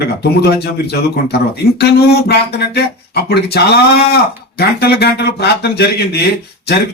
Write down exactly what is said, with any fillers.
తొమ్మిదో అధ్యాయం మీరు చదువుకున్న తర్వాత ఇంకనూ ప్రార్థన అంటే అప్పటికి చాలా గంటల గంటలు ప్రార్థన జరిగింది. జరిగి